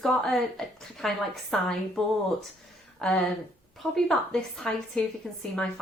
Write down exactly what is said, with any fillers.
got a, a kind of like sideboard, um, probably about this height here, if you can see my